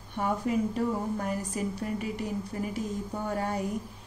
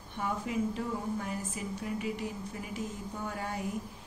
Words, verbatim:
half into minus infinity to infinity e power I